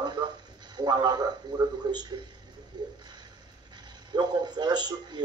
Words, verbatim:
uma lavratura do respectivo termo. Eu confesso que